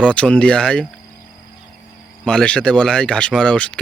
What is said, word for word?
রচন দেওয়া হয়। মালের সাথে বলা হয় ঘাস মারা ওষুধ